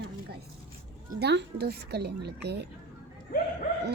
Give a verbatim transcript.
இதுதான் தோசைக்கல் எங்களுக்கு.